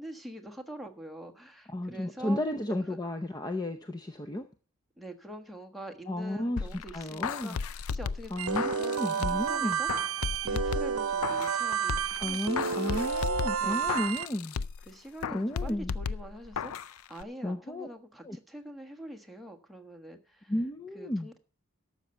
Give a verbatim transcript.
시기도 하더라고요. 아 좀 그래서 전자레인지 정도가 아니라 아예 조리 시설이요? 네 그런 경우가 있는 아 경우도 있으니까 진짜요? 이제 어떻게 아 보면은 한국에서 네. 밀프렙을 좀 미리 차라리 아 하시고 네. 아 그 시간을 네. 좀 빨리 오. 조리만 하셔서 아예 어허. 남편분하고 같이 퇴근을 해 버리세요. 그러면은 그 동 음.